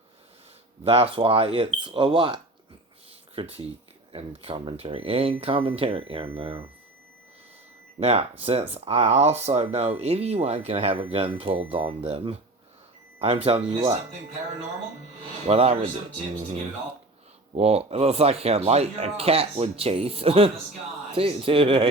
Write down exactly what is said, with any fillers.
That's why it's a what? Critique and commentary. And commentary. And, uh, now, since I also know anyone can have a gun pulled on them, I'm telling you what. Something paranormal? What I would do. Mm-hmm. Well, it looks like a light a cat would chase. too, too.